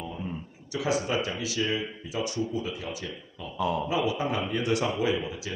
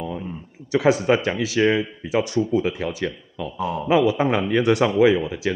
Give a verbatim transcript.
哦，嗯，就开始在讲一些比较初步的条件哦。哦，那我当然原则上我也有我的坚